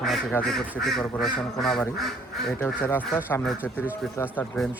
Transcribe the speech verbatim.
থানা থেকে Gazipur city corporation Konabari. এটা হচ্ছে রাস্তা, সামনে হচ্ছে তিরিশ ফিট রাস্তা, ড্রেন